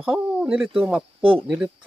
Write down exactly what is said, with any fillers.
好，你哩多嘛不，你哩